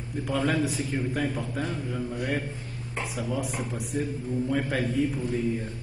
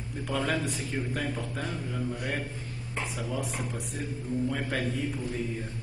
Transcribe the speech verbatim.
des problèmes de sécurité importants. J'aimerais savoir si c'est possible, au moins pallier pour les...